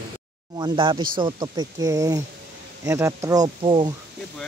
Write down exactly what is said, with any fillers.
Andar risotto perché era troppo